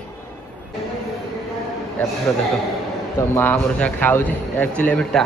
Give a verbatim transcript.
देखो तो माँ मोर खाऊँ एक्चुअली